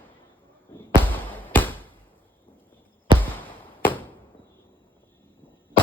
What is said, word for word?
(no speech)